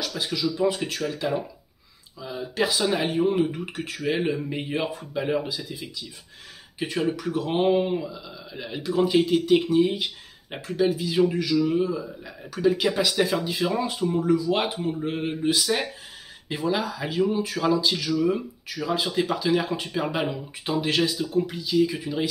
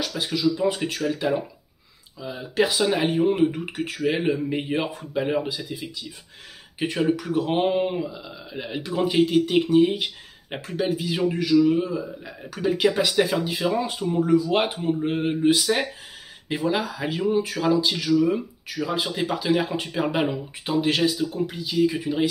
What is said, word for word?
parce que je pense que tu as le talent. Euh, personne à Lyon ne doute que tu es le meilleur footballeur de cet effectif, que tu as le plus grand, euh, la, la plus grande qualité technique, la plus belle vision du jeu, euh, la, la plus belle capacité à faire de différence. Tout le monde le voit, tout le monde le, le sait. Mais voilà, à Lyon, tu ralentis le jeu, tu râles sur tes partenaires quand tu perds le ballon, tu tentes des gestes compliqués que tu ne réussis